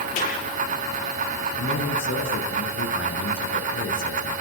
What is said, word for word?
Among its surface and the viewpoint into the place